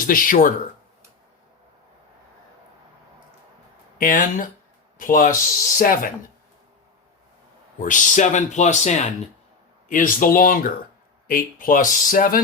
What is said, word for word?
the shorter. N plus seven, where seven plus n is the longer. eight plus seven